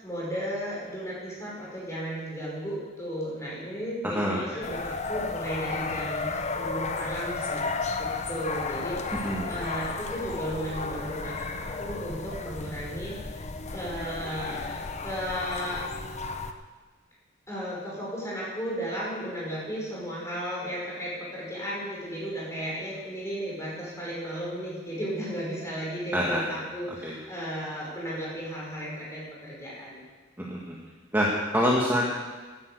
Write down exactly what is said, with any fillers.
Mode do not disturb atau jangan diganggu tuh. Nah ini biasanya Heeh. sih udah aku mulai dari jam sepuluh malam sih, gitu. Jadi, Mhm. eee, itu juga mulai mempergunakan aku untuk mengurangi, eee eee eee, kefokusan aku dalam menanggapi semua hal yang terkait pekerjaan gitu. Jadi udah kayak, "Eh ini nih nih batas paling malam nih." Jadi udah nggak bisa lagi deh buat aku, Oke. eee, menanggapi hal-hal yang terkait pekerjaan. Mhm mhm. Nah, kalau misal